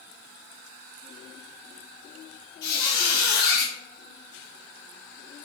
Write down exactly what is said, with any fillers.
(no speech)